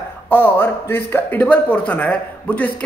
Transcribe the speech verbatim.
और जो इसका एडिबल पोर्शन है वो जो इसके